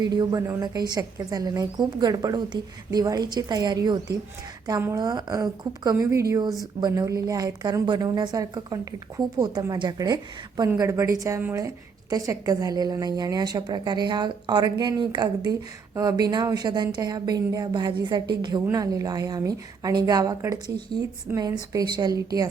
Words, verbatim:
Video बनवणं काही शक्य झालं नाही, खूप गडबड होती, दिवाळीची तयारी होती, त्यामुळं खूप कमी व्हिडिओज बनवलेले आहेत, कारण बनवण्यासारखं कंटेंट खूप होतं माझ्याकडे, पण गडबडीच्यामुळे ते शक्य झालेलं नाही. आणि अशा प्रकारे ह्या ऑर्गॅनिक अगदी बिना औषधांच्या ह्या भेंड्या भाजीसाठी घेऊन आलेलो आहे आम्ही. आणि गावाकडची हीच मेन स्पेशालिटी